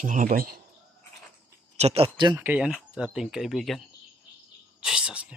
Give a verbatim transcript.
mga bay. Chat out dyan kay ano, sa ating kaibigan. Jesus.